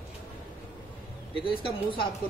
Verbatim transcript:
देखो इसका मुंह साफ करो।